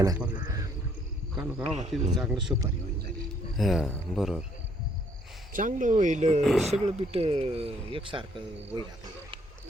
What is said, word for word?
ना कान गावाला तिथं चांगलं सुपारी होऊन जाईल. हां बरोबर चांगलं होईल सगळं बीट एकसारखं होईल.